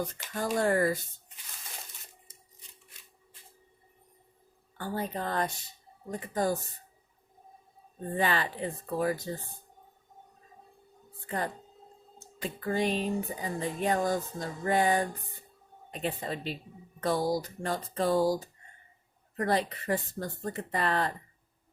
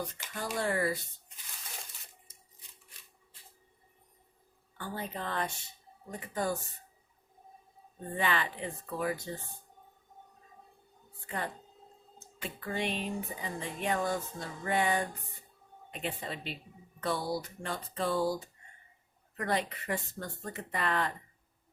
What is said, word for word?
Those colors. Oh my gosh, look at those. That is gorgeous. It's got the greens and the yellows and the reds. I guess that would be gold. No, it's gold. For like Christmas, look at that.